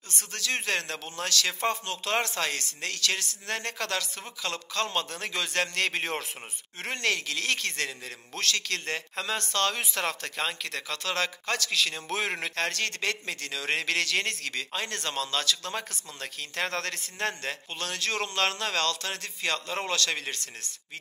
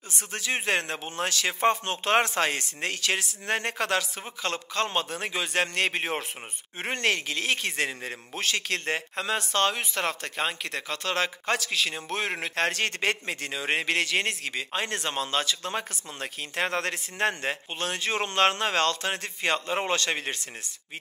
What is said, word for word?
Isıtıcı üzerinde bulunan şeffaf noktalar sayesinde içerisinde ne kadar sıvı kalıp kalmadığını gözlemleyebiliyorsunuz. Ürünle ilgili ilk izlenimlerim bu şekilde. Hemen sağ üst taraftaki ankete katılarak kaç kişinin bu ürünü tercih edip etmediğini öğrenebileceğiniz gibi aynı zamanda açıklama kısmındaki internet adresinden de kullanıcı yorumlarına ve alternatif fiyatlara ulaşabilirsiniz.